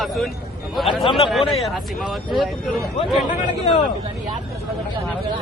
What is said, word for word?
असून